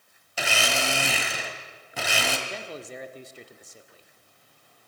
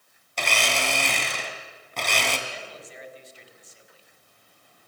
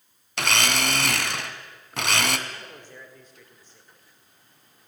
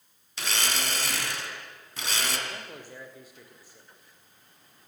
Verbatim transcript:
Careful is there at the straight to the sink.